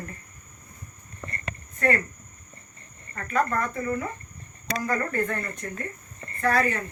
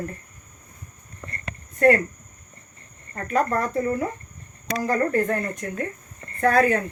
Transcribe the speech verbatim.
Same అట్లా బాతులును కొంగలు design వచ్చింది. శారీ అంతా